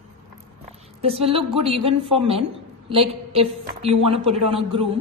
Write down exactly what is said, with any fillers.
This will look good even for men. Like if you want to put it on a groom.